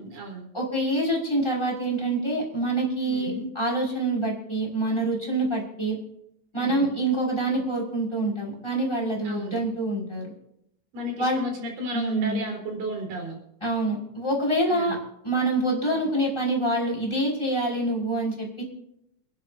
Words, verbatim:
అవును. ఒక ఏజొచ్చిన తర్వాతేంటంటే, మనకి హ్మ్. ఆలోచనలు బట్టి, మన రుచులను బట్టి, మనం హ్మ్. ఇంకొక దాన్ని కోరుకుంటూ ఉంటాం. కానీ వాళ్ళది అవును. వద్దంటూ ఉంటారు. వాళ్ళు మనకిష్టమొచ్చినట్టు మనం హ్మ్. ఉండాలి అనుకుంటూ ఉంటాము. అవును. ఒకవేళ హ్మ్. మనం వద్దు అనుకునే పని వాళ్ళు ఇదే చేయాలి నువ్వు అని చెప్పి